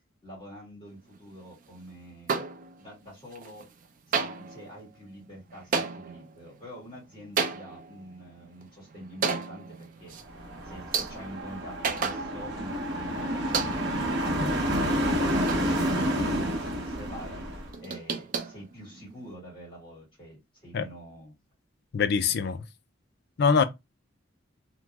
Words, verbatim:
lavorando in futuro come da, da solo se, se hai più libertà, sei più libero, però un'azienda ti dà un, un sostegno importante perché se, se c'hai un contratto fisso, se vai, eh, sei più sicuro di avere lavoro, cioè sei Eh, meno... verissimo. No, no,